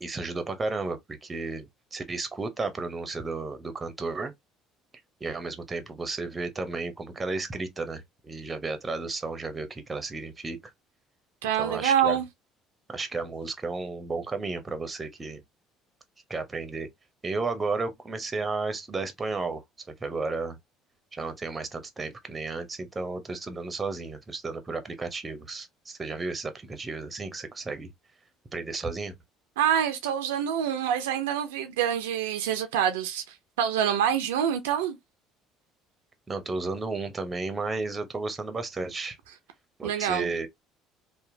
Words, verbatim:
Isso ajudou pra caramba, porque você escuta a pronúncia do, do cantor e ao mesmo tempo você vê também como que ela é escrita, né? E já vê a tradução, já vê o que que ela significa. Tá Então acho que a, legal. acho que a música é um bom caminho pra você que, que quer aprender. Eu agora eu comecei a estudar espanhol, só que agora já não tenho mais tanto tempo que nem antes, então eu tô estudando sozinho, eu tô estudando por aplicativos. Você já viu esses aplicativos assim que você consegue aprender sozinho? Ah, eu estou usando um, mas ainda não vi grandes resultados. Tá usando mais de um, então? Não, tô usando um também, mas eu tô gostando bastante. Legal. Porque